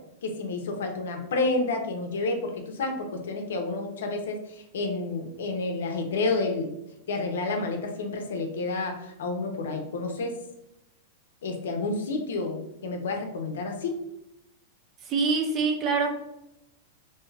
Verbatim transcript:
que si me hizo falta una prenda, que no llevé, porque tú sabes, por cuestiones que a uno muchas veces en, en el ajetreo del, de arreglar la maleta siempre se le queda a uno por ahí. ¿Conoces este, algún sitio que me puedas recomendar así? Sí, sí, claro.